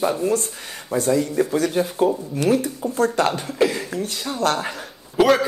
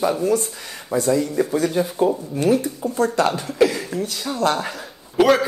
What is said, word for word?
bagunça, mas aí depois ele já ficou muito comportado. Inshallah.